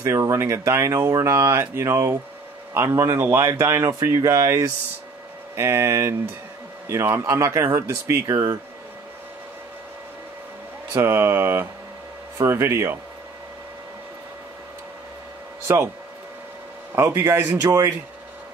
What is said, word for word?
if they were running a dyno or not. You know, I'm running a live dyno for you guys, and you know, I'm, I'm not going to hurt the speaker to for a video. So I hope you guys enjoyed.